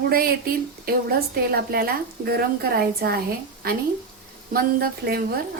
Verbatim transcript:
पुढे येतील एवढंच तेल आपल्याला गरम करायचं आहे आणि मंद फ्लेमवर